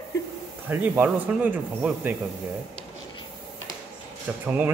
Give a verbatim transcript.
달리 말로 설명해줄 방법이 없다니까 그게. 진짜 경험을